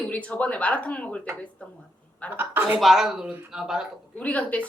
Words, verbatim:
우리 저번에 마라탕 먹을 때도 했던 것 같아. 마라탕. 어 마라도 노래. 아 마라떡. 우리가 그때